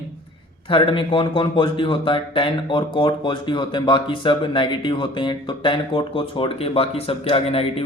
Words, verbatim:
Third में कौन कौन पॉजिटिव होता है, टेन और कोट पॉजिटिव होते हैं, बाकी सब नेगेटिव होते हैं। तो टेन कोट को छोड़ के बाकी सबके आगे नेगेटिव